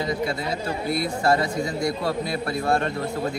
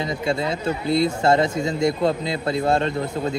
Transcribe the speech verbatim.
मेहनत कर रहे हैं, तो प्लीज़ सारा सीज़न देखो, अपने परिवार और दोस्तों को